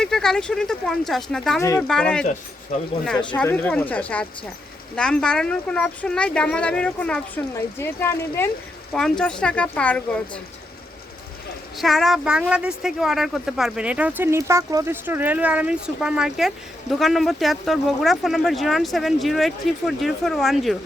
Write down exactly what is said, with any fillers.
একটা কালেকশনই তো পঞ্চাশ না, দাম আবার বাড়ায় না, সবই পঞ্চাশ। আচ্ছা, দাম বাড়ানোর কোনো অপশন নাই, দামাদামিরও কোনো অপশন নাই, যেটা নেবেন পঞ্চাশ টাকা পার গজ। সারা বাংলাদেশ থেকে অর্ডার করতে পারবেন। এটা হচ্ছে Nipa cloth store, railway army super market, দোকান নম্বর তিয়াত্তর, Bogura. Phone number zero one seven zero eight three four zero four one zero.